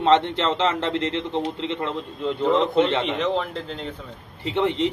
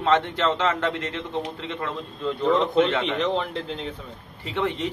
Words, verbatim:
माध्यम क्या होता है, अंडा भी देती है तो कबूतरी के थोड़ा बहुत जोड़ खुल जाता है वो अंडे देने के समय। ठीक है भाई, यही